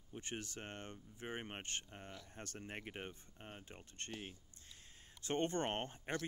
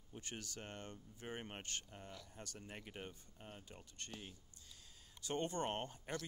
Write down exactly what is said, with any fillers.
which is uh, very much uh, has a negative uh, delta G. So overall, every